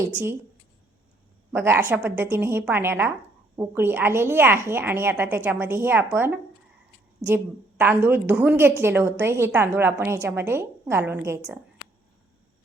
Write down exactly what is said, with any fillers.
घ्यायची. बघा अशा पद्धतीने हे पाण्याला उकळी आलेली आहे आणि आता त्याच्यामध्ये हे आपण जे तांदूळ धुवून घेतलेलं होतं हे तांदूळ आपण ह्याच्यामध्ये घालून घ्यायचं.